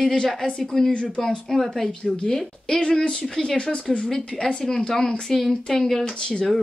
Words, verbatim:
est déjà assez connu, je pense, on va pas épiloguer. Et je me suis pris quelque chose que je voulais depuis assez longtemps, donc c'est une Tangle Teaser.